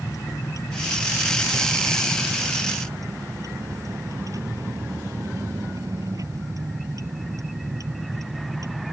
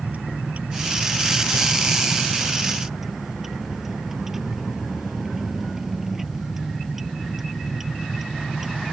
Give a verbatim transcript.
(no speech)